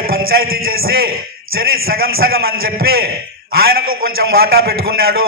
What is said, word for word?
పంచాయతీ చేసి చెరి సగం సగం అని చెప్పి ఆయనకు కొంచెం వాటా పెట్టుకున్నాడు.